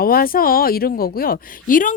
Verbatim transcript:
나와서 이런 거고요. 이런